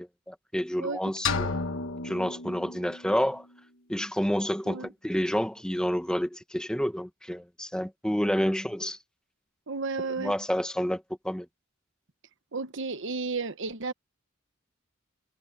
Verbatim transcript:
Après, je lance, je lance mon ordinateur et je commence à contacter les gens qui ont ouvert des tickets chez nous. Donc, euh, c'est un peu la même chose. Ouais, ouais, Pour ouais. moi, ça ressemble un peu quand même. Ok. Et, euh, et